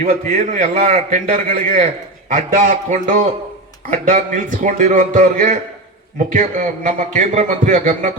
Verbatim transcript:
ಇವತ್ತೇನು ಎಲ್ಲ ಟೆಂಡರ್ಗಳಿಗೆ ಅಡ್ಡ ಹಾಕೊಂಡು ಅಡ್ಡ ನಿಲ್ಸ್ಕೊಂಡಿರುವಂತವ್ರಿಗೆ ಮುಖ್ಯ ನಮ್ಮ ಕೇಂದ್ರ ಮಂತ್ರಿಯ ಗಮನ